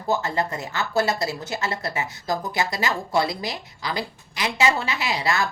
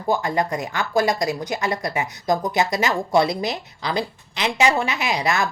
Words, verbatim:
को अलग करे, आपको अलग करे, मुझे अलग करता है, तो हमको क्या करना है, वो कॉलिंग में आई मीन एंटर होना है। रा